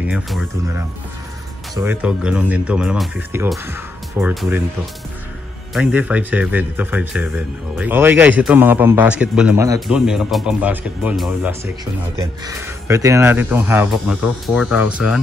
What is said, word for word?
Ngayon four two na lang. So ito, ganun din to. Malamang fifty off. four two rin to. Ah, hindi, five seven. Ito five seven. Okay. Okay guys, ito mga pang-basketball naman. At doon, meron pang pang-basketball, no? Last section natin. Pero tingnan natin itong Havoc na to. four thousand.